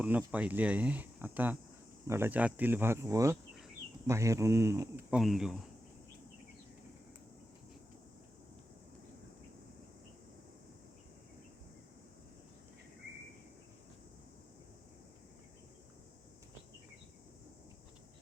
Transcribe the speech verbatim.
पूर्ण पाहिली आहे. आता गडाच्या आतील भाग व बाहेरून पाहून घेऊ.